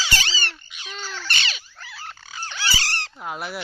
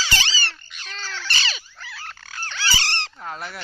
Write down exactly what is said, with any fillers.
அழகா